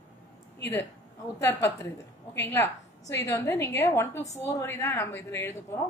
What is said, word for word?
இது உத்தர் பத்ர் இது ஓகேங்களா. ஸோ இது வந்து நீங்கள் ஒன் டு ஃபோர் வரை தான் நம்ம இதில் எழுத போகிறோம்.